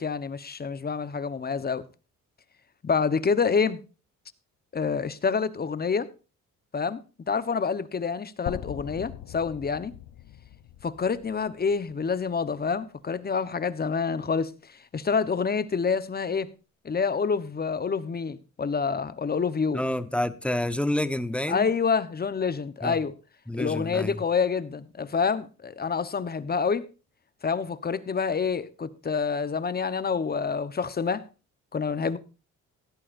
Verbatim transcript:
يعني مش مش بعمل حاجه مميزه قوي. بعد كده ايه آه اشتغلت اغنيه، فاهم انت عارف وانا بقلب كده يعني، اشتغلت اغنيه ساوند يعني، فكرتني بقى بايه بالذي مضى، فاهم فكرتني بقى بحاجات زمان خالص. اشتغلت اغنيه اللي هي اسمها ايه، اللي هي all of all of me ولا ولا all of you. اه بتاعت جون ليجند باين. ايوه جون ليجند، اه ايوه. ليجند الاغنيه دي ايوه. قويه جدا، فاهم انا اصلا بحبها قوي، فاهم وفكرتني بقى ايه، كنت آه، زمان يعني انا و- وشخص ما كنا بنحب